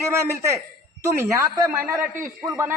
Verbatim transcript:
में मिलते। तुम यहाँ पे माइनॉरिटी स्कूल बनाए